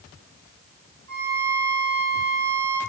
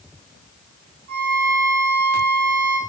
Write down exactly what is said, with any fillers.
(no speech)